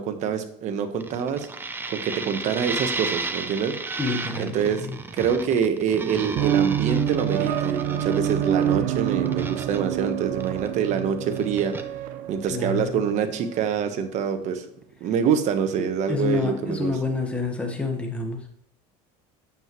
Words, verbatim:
contabas, no contabas con que te contara esas cosas, ¿me entiendes? Entonces creo que eh, el, el ambiente lo amerita y muchas veces la noche me, me gusta demasiado. Entonces imagínate la noche fría mientras que hablas con una chica sentado, pues me gusta, no sé, es algo es una, de lo que me es una gusta. buena sensación, digamos.